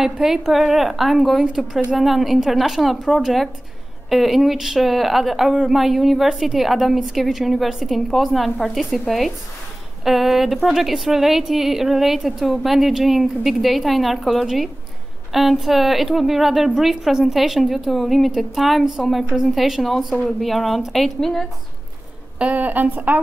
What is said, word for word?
My paper, I'm going to present an international project uh, in which uh, our, my university, Adam Mickiewicz University in Poznań, participates. Uh, the project is related, related to managing big data in archaeology, and uh, it will be a rather brief presentation due to limited time, so my presentation also will be around eight minutes. Uh, and I